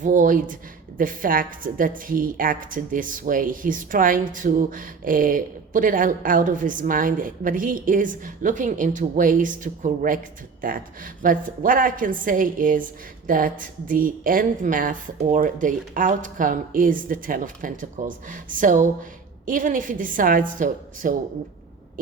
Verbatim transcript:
avoid the fact that he acted this way. He's trying to uh, put it out, out of his mind, but he is looking into ways to correct that. But what I can say is that the end math or the outcome is the Ten of Pentacles. So even if he decides to, so